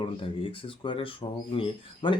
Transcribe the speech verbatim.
থাকে এক্স স্কোয়ারের সহগ নিয়ে, মানে